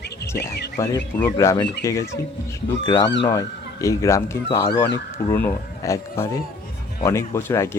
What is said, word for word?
যে একবারে পুরো গ্রামে ঢুকে গেছি। শুধু গ্রাম নয়, এই গ্রাম কিন্তু আরও অনেক পুরনো, একবারে অনেক বছর আগে